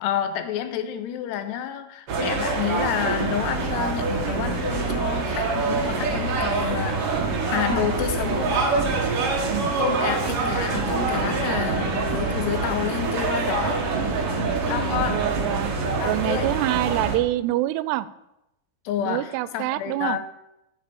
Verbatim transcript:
Ờ, tại vì em thấy review là nhá, sẽ bạn ấy là nấu ăn ra những nấu ăn cho khách khách có nhu cầu mà à đồ tươi sống, tôm cá thịt này, tôm cá là nấu từ dưới tàu lên kêu qua đó các con. Rồi, rồi. Rồi ngày thứ hai là đi núi đúng không? Ừ, Núi Cao xong Cát rồi đúng không? là